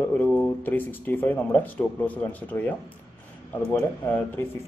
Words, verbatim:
ഒരു three sixty five നമ്മുടെ stop loss consider ചെയ്യാം. അതുപോലെ ത്രീ ഫിഫ്റ്റി